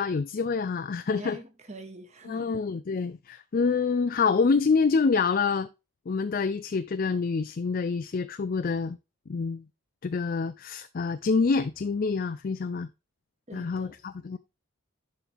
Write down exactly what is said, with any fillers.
有机会哈。哎，可以。嗯，对，嗯，好，我们今天就聊了我们的一起这个旅行的一些初步的，嗯，这个呃经验经历啊，分享了，然后对对。差不多。